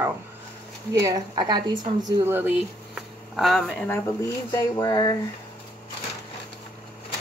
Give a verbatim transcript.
Yeah, I got these from Zulily. Um, and I believe they were